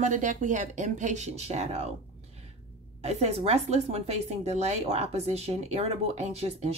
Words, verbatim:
On the deck, we have Impatient Shadow. It says restless when facing delay or opposition, irritable, anxious, and